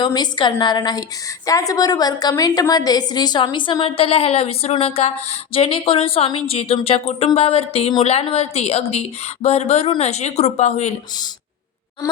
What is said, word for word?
Miss करणार नाही। त्याचबरोबर कमेंटमध्ये श्री स्वामी समर्थ लिहायला विसरू नका, जेणेकरून स्वामींची तुमच्या कुटुंबावरती, मुलांवरती अगदी भरभरून अशी कृपा होईल।